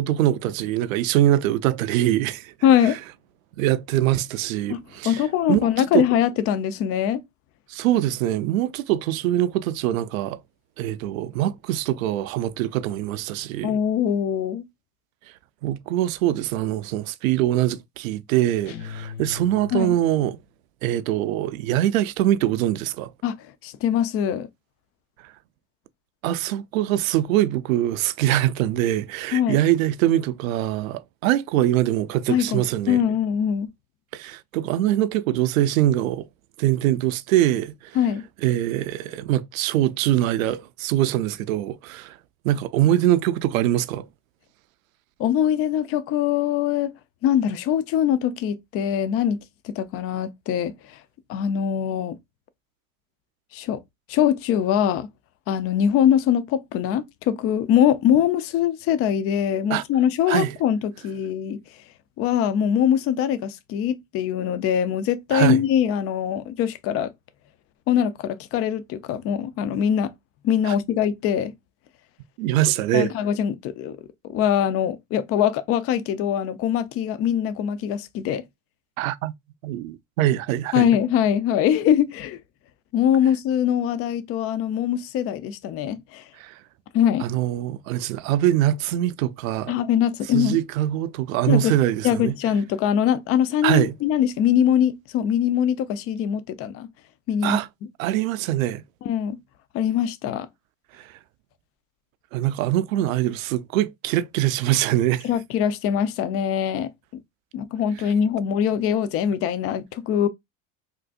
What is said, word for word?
男の子たち、なんか一緒になって歌ったり はい。やってましたし、あ、男の子のもうちょっと、中で流行ってたんですね。そうですね、もうちょっと年上の子たちはなんか、えっと、マックスとかはハマってる方もいましたおし、ー。僕はそうですね、あの、そのスピードを同じく聞いて、で、その後あはい。の、えっと、矢井田瞳ってご存知ですか？あ、知ってます。あそこがすごい僕好きだったんで、はい。矢井田瞳とか、愛子は今でも活躍してま最後。うんすよね。うんうん。とか、あの辺の結構女性シンガーを転々として、はい。えー、まあ、小中の間過ごしたんですけど、なんか思い出の曲とかありますか？思い出の曲、なんだろう、小中の時って何聴いてたかなって、あの、小、小中は、あの、日本のそのポップな曲、モ、モームス世代で、もう、あ、あの、小はい、学校の時は、もう、モームス誰が好きっていうので、もう絶対はい、に、あの、女子から、女の子から聞かれるっていうか、もう、あの、みんな、みんな推しがいて、いましたね。かごちゃんは、あの、やっぱ若、若いけど、あの、ごまきが、みんなごまきが好きで。あ、はい、はい、はい。はいはいはい。モームスの話題と、あの、モームス世代でしたね。はあい。の、あれですね、安倍夏実とか、あ、ベナツ、でも、辻かごとか、あの世ヤグ、ヤグ代ですよね。ちゃんとか、あの、な、あのさんにんはい。組なんですか、ミニモニ、そう、ミニモニとか シーディー 持ってたな。ミニモあ、ニ。ありましたね。うん、ありました。あなんかあの頃のアイドルすっごいキラッキラしましたね。キラキラしてましたね。なんか本当に日本盛り上げようぜみたいな曲